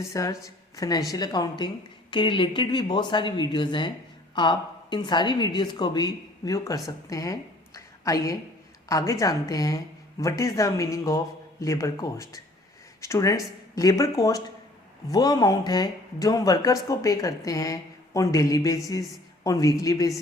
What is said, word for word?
Research, financial accounting के related भी बहुत सारी वीडियोस हैं। आप इन सारी वीडियोस को भी व्यू कर सकते हैं। आइए आगे जानते हैं what is the meaning of labour cost. Students, labour cost वो अमाउंट है जो हम वर्कर्स को पे करते हैं on daily basis, on weekly basis